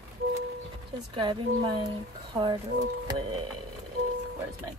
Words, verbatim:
Just grabbing my card real quick. Where's my